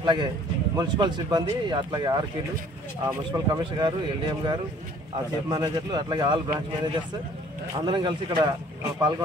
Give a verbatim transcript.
అట్లాగే మున్సిపల్ సిబ్బంది, అట్లాగే ఆర్కేలు, మున్సిపల్ కమిషనర్ గారు, ఎల్డీఎం గారు, చీఫ్ మేనేజర్లు, అట్లాగే ఆల్ బ్రాంచ్ మేనేజర్స్ అందరం కలిసి ఇక్కడ పాల్గొ